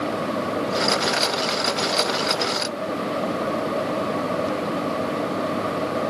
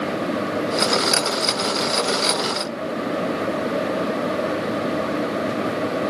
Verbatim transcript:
(no speech)